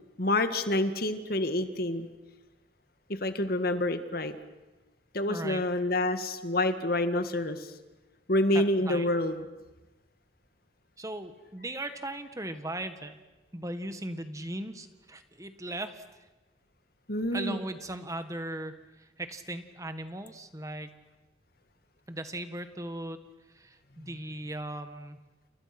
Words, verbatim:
March nineteenth, twenty eighteen, if I could remember it right. That was Right. the last white rhinoceros remaining in the Peptide. world. So they are trying to revive it by using the genes it left along with some other extinct animals like the saber tooth, the um,